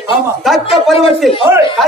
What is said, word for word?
தக்க பருவத்தில்